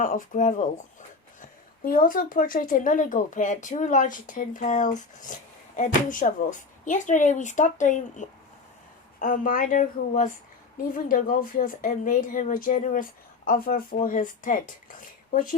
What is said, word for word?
of gravel. We also purchased another goat pan, two large ten pounds, and two shovels. Yesterday we stopped a, a miner who was leaving the gold fields and made him a generous offer for his tent, which he